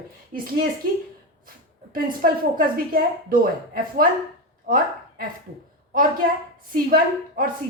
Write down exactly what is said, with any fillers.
इसलिए इसकी principal focus भी क्या है, दो है, एफ वन और एफ टू। और क्या है, सी वन और सी